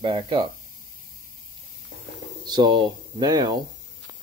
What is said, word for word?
back up. So now